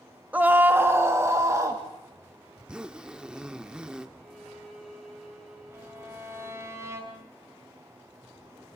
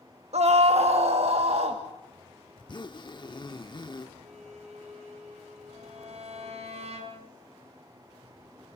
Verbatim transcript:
(no speech)